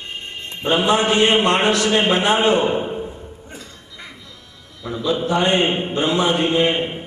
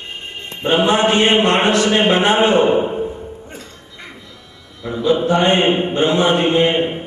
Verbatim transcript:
બ્રહ્માજીએ માણસને બનાવ્યો, પણ બધાએ બ્રહ્માજીને